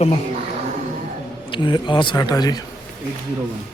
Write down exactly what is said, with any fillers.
ਆ ਸੈਟ ਆ ਜੀ